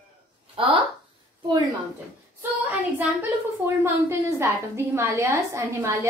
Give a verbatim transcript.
a fold mountain. So an example of a fold mountain is that of the Himalayas, and Himalayas